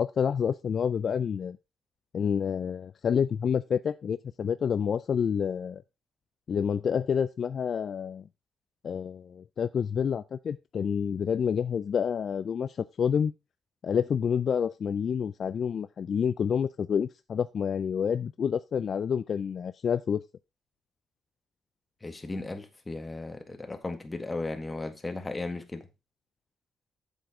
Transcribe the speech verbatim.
اكتر لحظه اصلا رعب بقى ان ان خلت محمد فاتح جايب حساباته لما وصل ل- لمنطقه كده اسمها آه، تاكوس فيلا اعتقد. كان بلال مجهز بقى له مشهد صادم. آلاف الجنود بقى رأسماليين ومساعدين ومحليين كلهم متخزوقين في ساحة ضخمة، يعني روايات بتقول أصلا إن عددهم كان عشرين ألف جثة. عشرين ألف يا رقم كبير أوي، يعني هو ازاي الحقيقة مش كده؟